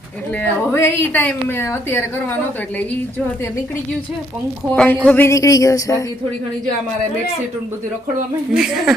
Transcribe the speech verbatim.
એટલે હવે ઈ ટાઈમ અત્યારે કરવાનો હતો એટલે ઈ જો અત્યારે નીકળી ગયું છે. પંખો પંખો બી નીકળી ગયો છે. બાકી થોડી ઘણી જો અમારે બેડશીટ બધું રખડવા માંડ્યું છે.